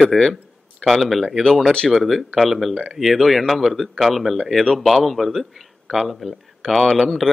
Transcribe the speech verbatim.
இருக்குது, காலம் இல்லை. ஏதோ உணர்ச்சி வருது, காலம் இல்லை. ஏதோ எண்ணம் வருது, காலம் இல்லை. ஏதோ பாவம் வருது, காலம் இல்லை. காலம்ன்ற